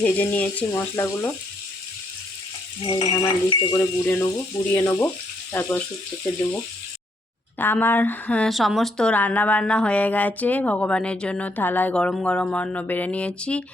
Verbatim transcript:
ভেজে নিয়েছি মশলাগুলো, আমার লিস্টে করে গুঁড়ে নেবো গুঁড়িয়ে নেবো তারপর শুক্তোতে দেবো। আমার সমস্ত রান্না বান্না হয়ে গেছে, ভগবানের জন্য থালায় গরম গরম অন্ন বেড়ে নিয়েছি।